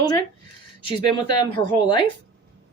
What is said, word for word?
children. She's been with them her whole life.